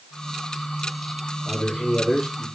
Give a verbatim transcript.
Are there any others?